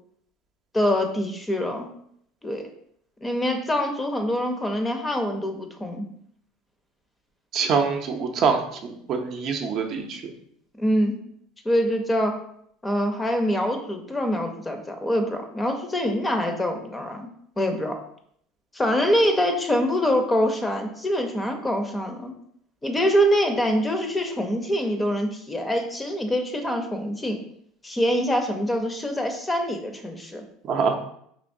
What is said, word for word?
的地区了。对，那边藏族很多人可能连汉文都不通。羌族、藏族和彝族的地区。嗯，所以就叫呃，还有苗族，不知道苗族在不在，我也不知道。苗族在云南还是在我们那儿啊？我也不知道。反正那一带全部都是高山，基本全是高山了。你别说那一带，你就是去重庆，你都能体验。哎，其实你可以去趟重庆，体验一下什么叫做生在山里的城市。啊。